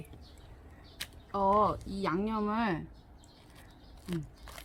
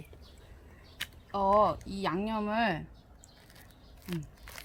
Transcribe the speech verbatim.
어, 이 양념을 음,